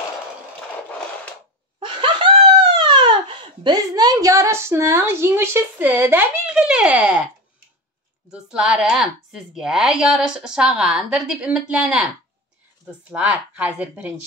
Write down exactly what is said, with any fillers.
Bizning yarışning yenguvchisi da belgili. Do'stlarim, sizga yarish ishag'andir deb umidlanim. Do'stlar, hozir birinchi